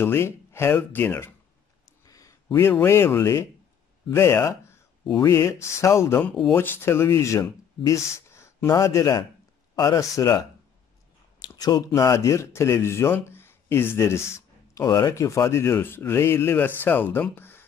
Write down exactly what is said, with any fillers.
have dinner. We rarely veya we seldom watch television. Biz nadiren, ara sıra, çok nadir televizyon izleriz olarak ifade ediyoruz. Rarely ve seldom